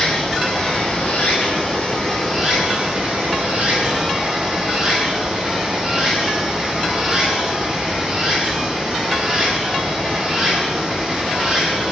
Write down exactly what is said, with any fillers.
(no speech)